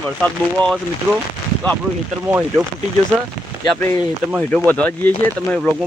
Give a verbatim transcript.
વરસાદ બહુ આવે છે મિત્રો, તો આપણું ખેતરમાં હેઠો ફૂટી ગયો છે, એ આપણે ખેતરમાં હેઠો બાંધવા જઈએ છીએ. તમે બ્લોગમાં